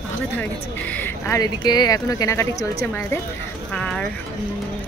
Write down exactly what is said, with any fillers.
ব্যথা হয়ে গেছে। আর এদিকে এখনও কেনাকাটি চলছে মায়েদের। আর